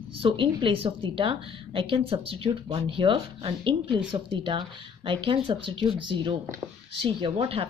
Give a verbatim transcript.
So in place of theta, I can substitute one here, and in place of theta, I can substitute zero. See here what happens.